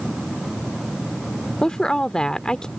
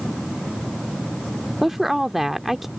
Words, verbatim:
But for all that, I can't